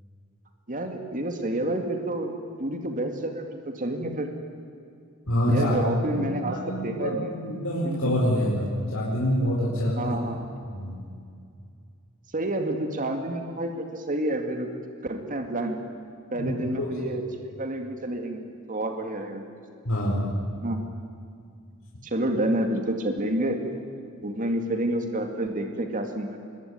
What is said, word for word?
यार ये तो सही है भाई, फिर तो पूरी तो बेस्ट जगह पे तो चलेंगे फिर। हाँ यार चार कॉफी मैंने आज तक देखा ही नहीं है। एकदम कवर हो जाएगा, चार दिन बहुत अच्छा हाँ हाँ। लगेगा। सही है फिर तो, चार दिन है तो भाई फिर तो सही है फिर। करते हैं प्लान। पहले दिन में तो फिर ये चिलिका लेक भी चले जाएंगे तो और बढ़िया रहेगा। हाँ हाँ। चलो डन है, फिर तो चलेंगे। घूमेंगे फिरेंगे, उसके बाद फिर देखते हैं क्या सीन है।